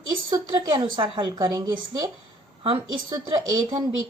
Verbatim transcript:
इस सूत्र के अनुसार हल करेंगे, इसलिए हम इस सूत्र ए धन बी